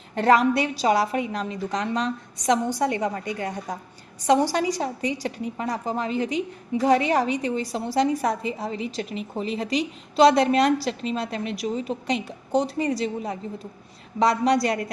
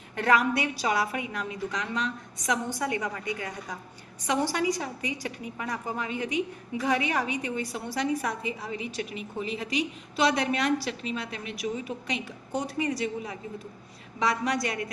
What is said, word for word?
રામદેવ ચોળાફળી નામની દુકાનમાં સમોસા લેવા માટે ગયા હતા. સમોસાની સાથે ચટણી પણ આપવામાં આવી હતી. ઘરે આવી તેઓએ સમોસાની સાથે આવેલી ચટણી ખોલી હતી તો આ દરમિયાન ચટણીમાં તેમણે જોયું તો કંઈક કોથમીર જેવું લાગ્યું હતું. બાદમાં જ્યારે